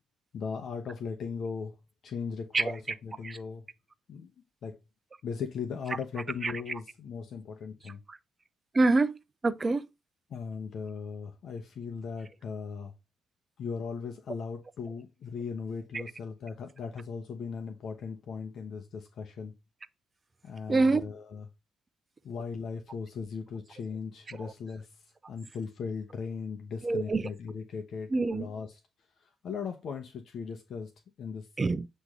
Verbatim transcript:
The art of letting go, change requires of letting go. Like basically, the art of letting go is most important thing. Mm-hmm. Okay. And uh, I feel that uh, you are always allowed to re-innovate yourself. That ha- that has also been an important point in this discussion. And Mm-hmm. uh, why life forces you to change, restless, unfulfilled, drained, disconnected, irritated, lost. A lot of points which we discussed in this